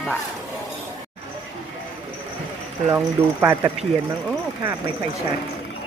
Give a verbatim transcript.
ลองดูปลาตะเพียนบ้างโอ้ภาพไม่ค่อยชัด